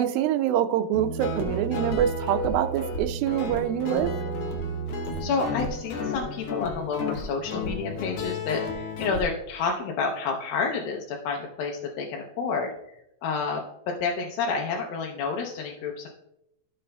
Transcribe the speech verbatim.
Have you seen any local groups or community members talk about this issue where you live? So I've seen some people on the local social media pages that, you know, they're talking about how hard it is to find a place that they can afford. Uh, but that being said, I haven't really noticed any groups